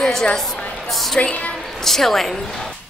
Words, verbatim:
We're just straight chilling.